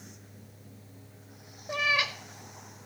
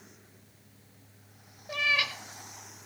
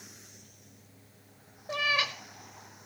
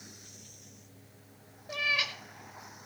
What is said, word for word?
(no speech)